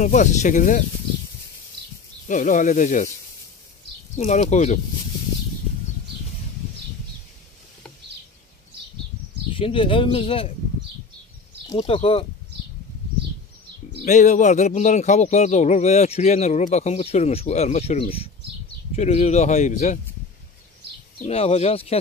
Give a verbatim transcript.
Basit şekilde böyle halledeceğiz. Bunları koyduk. Şimdi evimizde mutlaka meyve vardır. Bunların kabukları da olur veya çürüyenler olur. Bakın bu çürümüş. Bu elma çürümüş. Çürüdüğü daha iyi bize. Bunu ne yapacağız?